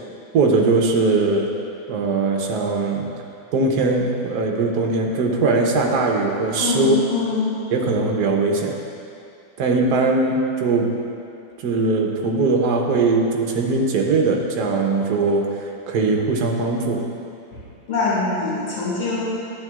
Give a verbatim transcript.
或者就是呃像冬天，呃不是冬天，就是突然下大雨或湿，也可能会比较危险。但一般就就是徒步的话，会组成群结队的，这样就可以互相帮助。那你曾经